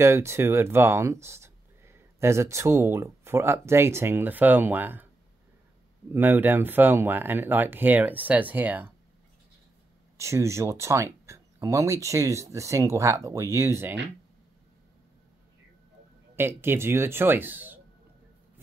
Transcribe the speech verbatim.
go to Advanced, there's a tool for updating the firmware, modem firmware, and it, like here it says here, choose your type. And when we choose the single hat that we're using, it gives you the choice.